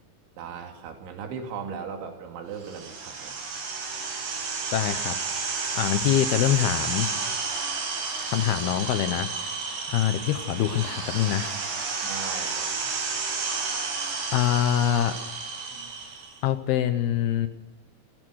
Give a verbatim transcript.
ได้ครับงั้นถ้าพี่พร้อมแล้วเราแบบเรามาเริ่มกันเลยครับได้ครับอ่างั้นพี่จะเริ่มถามคำถามน้องก่อนเลยนะอ่าเดี๋ยวพี่ขอดูคำถามแป๊บนึงนะได้อ่าเอาเป็น